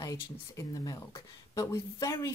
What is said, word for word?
agents in the milk, but with very